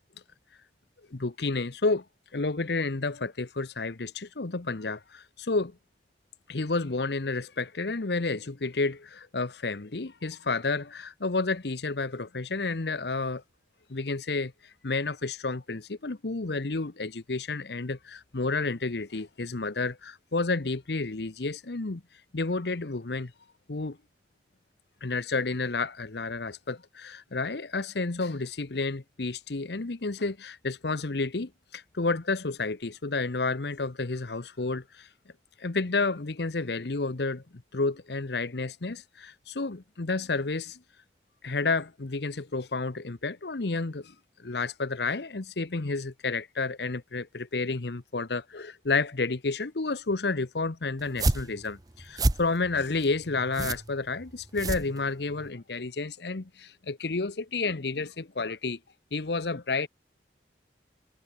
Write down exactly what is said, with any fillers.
Dukine. So located in the Fatehpur Sahib district of the Punjab. So he was born in a respected and well educated uh, family. His father uh, was a teacher by profession, and uh, we can say man of a strong principle who valued education and moral integrity. His mother was a deeply religious and devoted woman who nurtured in a La- a Lara Rajpat Rai a sense of discipline, piety, and we can say responsibility towards the society. So the environment of the his household, with the we can say value of the truth and righteousness. So the service had a we can say profound impact on young Lajpat Rai, and shaping his character and pre- preparing him for the life dedication to a social reform and the nationalism. From an early age, Lala Lajpat Rai displayed a remarkable intelligence and uh, curiosity and leadership quality. He was a bright